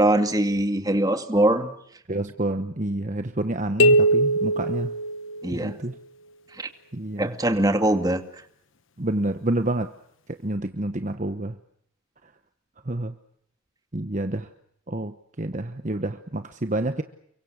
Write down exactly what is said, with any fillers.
lawan si Harry Osborn. Harry Osborn, iya. Harry Osborn-nya aneh tapi mukanya. Iya. Gitu. Iya. Kayak pecandu narkoba. Bener, bener banget. Kayak nyuntik-nyuntik narkoba. Iya dah. Oke dah. Ya udah, makasih banyak ya.